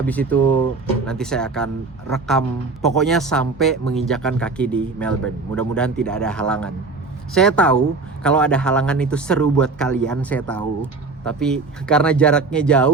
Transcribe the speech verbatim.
Habis itu nanti saya akan rekam pokoknya sampai menginjakan kaki di Melbourne. Mudah-mudahan tidak ada halangan. Saya tahu kalau ada halangan itu seru buat kalian, saya tahu. Tapi karena jaraknya jauh,